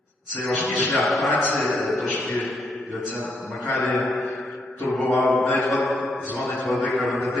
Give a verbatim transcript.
Цей важкий шлях праці, трошки це Макарі турбував, навіть дзвонить Владика